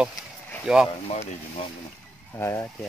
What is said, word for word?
Vô không? Mới đi dùm hôm. Rồi đó chị.